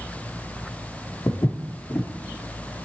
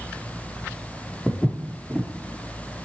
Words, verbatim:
(no speech)